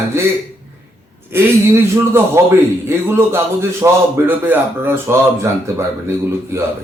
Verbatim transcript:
যে এই জিনিসগুলো তো হবেই, এগুলো কাগজে সব বেরোবে, আপনারা সব জানতে পারবেন এগুলো কি হবে।